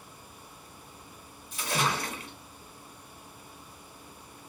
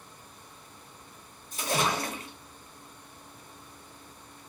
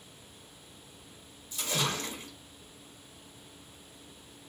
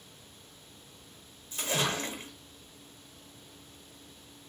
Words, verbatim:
(no speech)